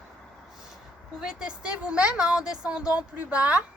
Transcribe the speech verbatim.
Vous pouvez tester vous-même hein, en descendant plus bas.